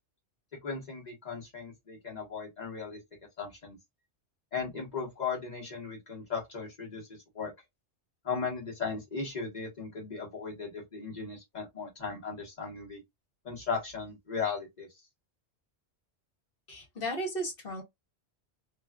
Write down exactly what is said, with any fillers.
Sequencing the constraints they can avoid unrealistic assumptions and improve coordination with contractors reduces work. How many designs issues do you think could be avoided if the engineers spent more time understanding the construction realities? That is a strong